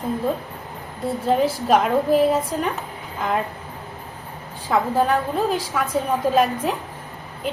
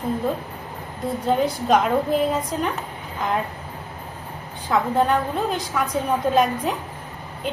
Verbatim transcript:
সুন্দর, দুধটা বেশ গাঢ় হয়ে গেছে না, আর সাবুদানাগুলো বেশ কাঁচের মতো লাগছে।